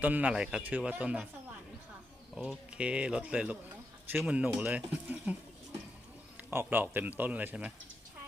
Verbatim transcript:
ต้นอะไรครับชื่อว่าต้นอะไรสวรรค์ค่ะโอเคลดเลยลูกชื่อเหมือนหนูเลย ออกดอกเต็มต้นเลยใช่ไหมใช่